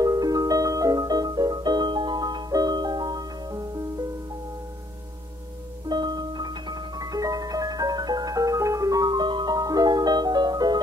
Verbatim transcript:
(no speech)